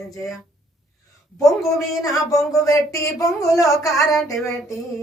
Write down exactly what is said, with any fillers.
జయ బొంగు మీన బొంగు పెట్టి బొంగులో కారంటి పెట్టి